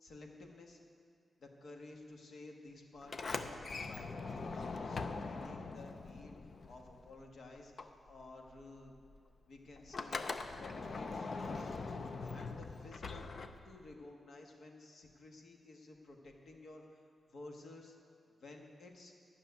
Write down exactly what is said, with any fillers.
selectiveness, the courage to say these parts, the need of apologize, or uh, we can say, and the wisdom to recognize when secrecy is protecting your versus when it's